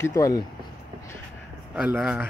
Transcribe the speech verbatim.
poquito al, a la